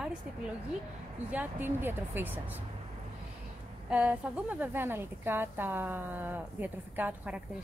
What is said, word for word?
άριστη επιλογή για την διατροφή σας. Ε, θα δούμε βέβαια αναλυτικά τα διατροφικά του χαρακτηριστικά